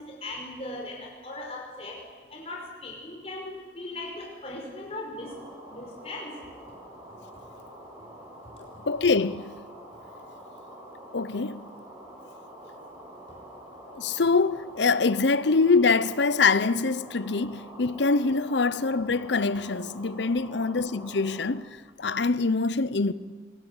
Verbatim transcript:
anger and or upset and not speaking can feel like the punishment or dis- distance. Okay, okay. So, uh, exactly that's why silence is tricky. It can heal hearts or break connections depending on the situation uh, and emotion in